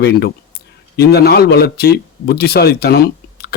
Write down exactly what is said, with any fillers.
வேண்டும். இந்த நாள் வளர்ச்சி, புத்திசாலித்தனம்,